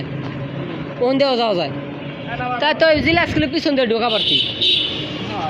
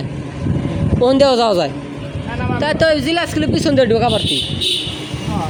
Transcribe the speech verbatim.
কোন দেওয়া যাওয়া যায় তা তো জিলা স্কুলের পিছন দিয়ে ঢোকা পারতি